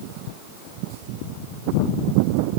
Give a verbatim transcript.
(no speech)